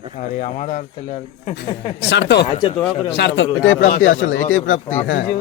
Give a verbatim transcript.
আরে আমার আর তাহলে আর সার্থক আচ্ছা দোয়া করে সার্থক এটাই প্রাপ্তি আসলে এটাই প্রাপ্তি হ্যাঁ